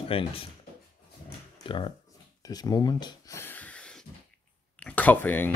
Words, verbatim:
and there at this moment, copying